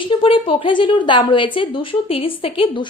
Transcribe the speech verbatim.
বিষ্ণুপুরে পোখরাজেলুর দাম রয়েছে দুশো তিরিশ থেকে দুশো